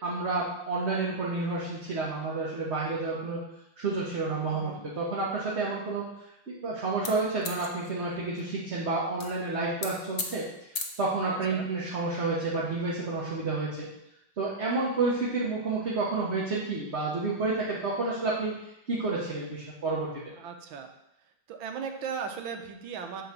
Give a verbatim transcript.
আমরা অনলাইনের উপর নির্ভরশীল ছিলাম। আমাদের আসলে বাইরে যাওয়ার কোনো সুযোগ ছিল না মহামারীতে। তখন আপনার সাথে এমন কোনো ই বা সমস্যা হয়েছে? ধরুন আপনি কোনো একটা কিছু শিখছেন বা অনলাইনে লাইভ ক্লাস চলছে, তখন আপনার আচ্ছা। ইন্টারনেট সমস্যা হয়েছে বা ডিভাইসে কোনো অসুবিধা হয়েছে। তো এমন পরিস্থিতির মুখোমুখি কখনো হয়েছে কি? বা যদি হয়ে থাকে তখন আসলে আপনি কি করেছিলেন বিষয় পরবর্তীতে? আচ্ছা। তো এমন একটা আসলে ভীতি আমা